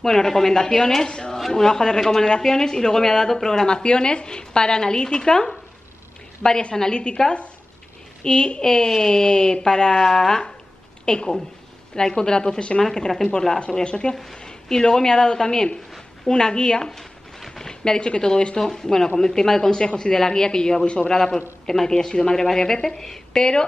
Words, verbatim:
Bueno, recomendaciones, una hoja de recomendaciones, y luego me ha dado programaciones para analítica, varias analíticas, y eh, para eco, la eco de las doce semanas que te la hacen por la Seguridad Social. Y luego me ha dado también una guía. Me ha dicho que todo esto, bueno, con el tema de consejos y de la guía, que yo ya voy sobrada por el tema de que ya he sido madre varias veces, pero